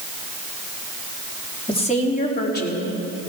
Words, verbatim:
But save your virtue